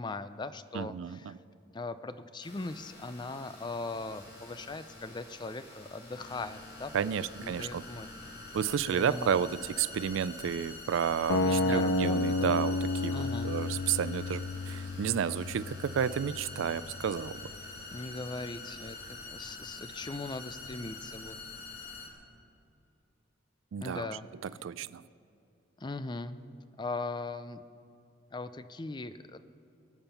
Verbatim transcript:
Понимаю, да, что, Мгм, м. э, продуктивность, она, э, повышается, когда человек отдыхает, да, Конечно, поэтому конечно. Вот мы вы слышали, да, про вот эти эксперименты, про четырехдневные, да, вот такие вот, э, Мгм. расписания. Ну, это же, не знаю, звучит как какая-то мечта, я бы сказал бы. Не говорите, это с с к чему надо стремиться, вот. Да уж, Да. это так точно. Мгм. Ам, а вот какие, э